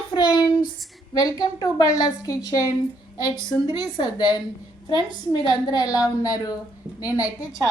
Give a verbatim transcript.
Friends, welcome to బళ్ళాస్ kitchen at Sundari Sadan. Friends, మీరందరూ ఎలా ఉన్నారు? నేనైతే చాలా